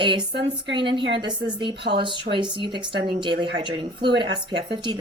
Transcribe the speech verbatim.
a sunscreen in here. This is the Paula's Choice Youth Extending Daily Hydrating Fluid S P F fifty.